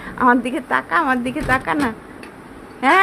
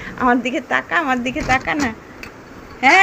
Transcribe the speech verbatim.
আমার দিকে তাকা, আমার দিকে তাকা না। হ্যাঁ